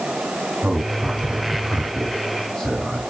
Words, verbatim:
"Oh, Papa, Papa," said I.